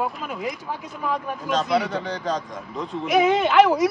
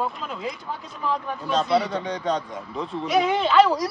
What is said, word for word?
Comment on est? Tu vas que c'est ma grande. On a parlé de l'état. Eh, aïe,